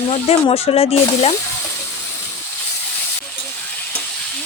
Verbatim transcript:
মধ্যে মশলা দিয়ে দিলাম।